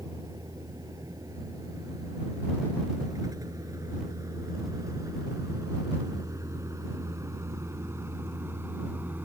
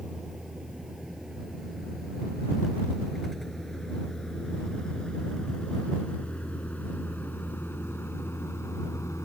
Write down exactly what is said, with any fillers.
(no speech)